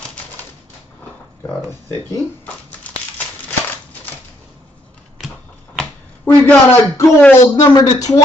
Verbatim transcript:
Got a thickie. We've got a gold number to twenty.